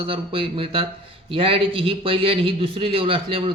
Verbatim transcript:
हजार रुपये मिळतात. या आय डीची ही पहिली आणि ही दुसरी लेवल असल्यामुळे